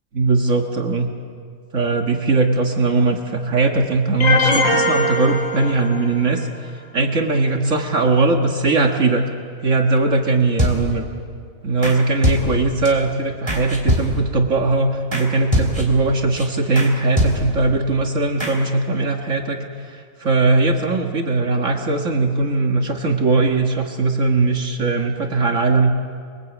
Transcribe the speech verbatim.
بالظبط اه. فبيفيدك اصلا عموما في حياتك انت عموما، عشان تسمع تجارب تانية عن من الناس، ايا كان بقى هي كانت صح او غلط، بس هي هتفيدك، هي هتزودك يعني عموما. ان هو اذا كان هي كويسه هتفيدك في حياتك انت ممكن تطبقها، اذا كانت كانت تجربه وحشه لشخص تاني في حياتك انت قابلته مثلا فمش هتعملها في حياتك. فهي بصراحه مفيده يعني، على عكس مثلا ان يكون شخص انطوائي، شخص مثلا مش منفتح على العالم.